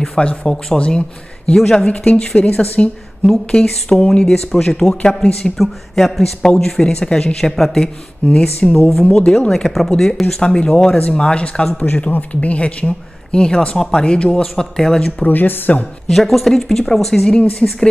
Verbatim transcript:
ele faz o foco sozinho. E eu já vi que tem diferença sim no keystone desse projetor, que a princípio é a principal diferença que a gente é para ter nesse novo modelo, né? Que é para poder ajustar melhor as imagens caso o projetor não fique bem retinho em relação à parede ou à sua tela de projeção. Já gostaria de pedir para vocês irem se inscrever